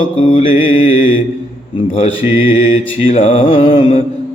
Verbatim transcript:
কুলে ভাসিয়েছিলাম